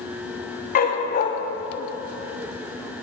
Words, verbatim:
(no speech)